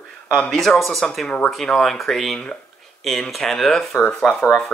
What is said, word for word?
Um, these are also something we're working on creating in Canada for Flat four Off